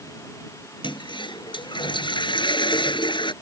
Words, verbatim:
(no speech)